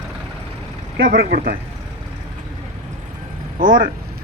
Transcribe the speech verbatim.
क्या फ़र्क पड़ता है। और